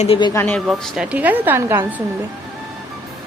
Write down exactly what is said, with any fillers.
দেবে গানের বক্সটা, ঠিক আছে? তখন গান শুনবে।